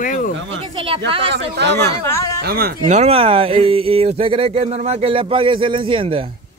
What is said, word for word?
Y que se le apaga seguro. Norma, ¿y, ¿y usted cree que es normal que le apague y se le encienda?